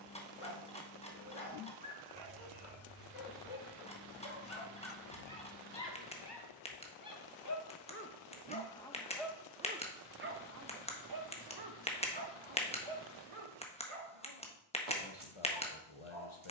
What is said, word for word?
Thanks about like the lighting space.